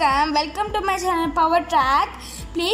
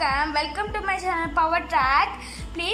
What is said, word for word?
Welcome to my channel Power Track. Please